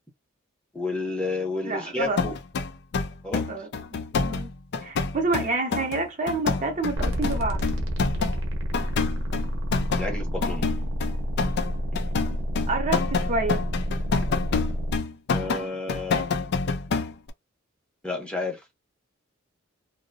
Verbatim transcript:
وال... واللي لا خلاص. شافه اه خلاص. بص بقى، يعني هسهلها لك شويه، هما التلاته مرتبطين ببعض. العجل في بطن امه. قربت شويه. آه... لا مش عارف.